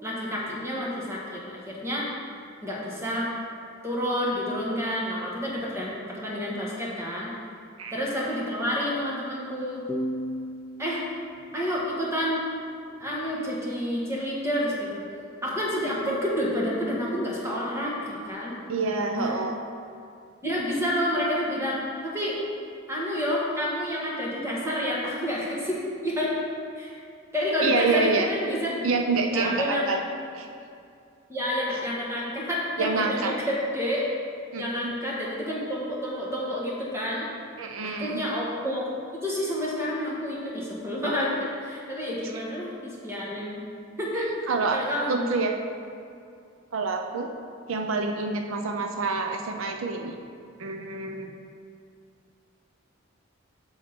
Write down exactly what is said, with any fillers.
lagi kakinya lagi sakit, akhirnya nggak bisa turun, diturunkan. Nah waktu itu ada pertandingan basket kan, terus aku ditawarin sama temanku, eh ayo ikutan ayo jadi cheerleader gitu. Aku kan sedih, aku kan gendut badanku dan aku nggak suka olahraga kan. Iya. Oh. Ya bisa dong, mereka tuh bilang, tapi anu yo kamu yang ada di dasar ya, aku nggak sih yang kayak kalau iya, di dasar iya, kan bisa yang nggak diangkat-angkat. Ya yang yang angkat, yang angkat gede, hmm. yang angkat dan itu kan topok-topok-topok gitu kan. Punya opo itu sih sampai sekarang aku ingat di sebelah. Tapi ya gimana? Istiarin. Kalau aku tuh ya, kalau aku yang paling ingat masa-masa S M A itu ini. Hmm,